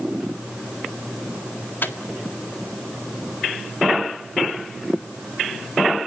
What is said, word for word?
(no speech)